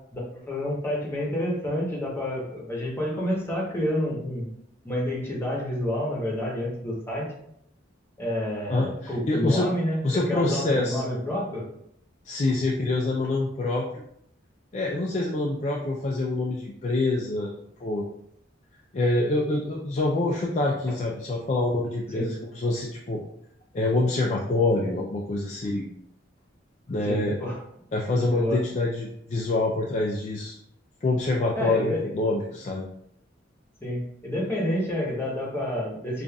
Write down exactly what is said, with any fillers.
Dá para fazer um site bem interessante. Dá pra, a gente pode começar criando um- um- uma identidade visual, na verdade, antes do site, é, Aham. com, E com o seu, nome, né? o Você seu quer usar o seu processo? nome próprio? Sim, sim, eu queria usar meu nome próprio. É, eu não sei se meu nome próprio eu vou fazer um nome de empresa, pô. É, eu, eu- eu só vou chutar aqui, sabe? Só falar o nome de empresa Sim, como se fosse, tipo, é, um observatório, alguma coisa assim, sim, né? Vai fazer uma boa. identidade visual por trás disso. Tipo, um É, observatório e- econômico, sabe? sim. Independente, é, dá, dá para decidir